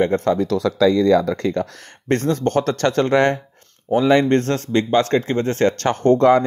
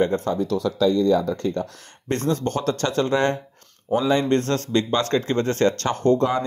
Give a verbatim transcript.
अगर साबित हो सकता है, ये याद रखिएगा। बिजनेस बहुत अच्छा चल रहा है, ऑनलाइन बिजनेस बिग बास्केट की वजह से अच्छा होगा।